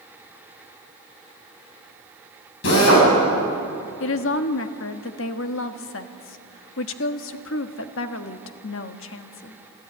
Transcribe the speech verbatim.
It is on record that they were love sets, which goes to prove that Beverly took no chances.